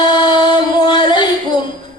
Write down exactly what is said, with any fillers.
Assalamualaikum